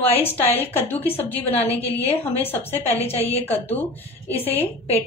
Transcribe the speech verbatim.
हलवाई स्टाइल कद्दू की सब्जी बनाने के लिए हमें सबसे पहले चाहिए कद्दू। इसे पेट